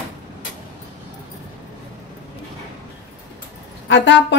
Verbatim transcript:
आता आपण